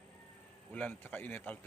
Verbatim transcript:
ulan at saka init,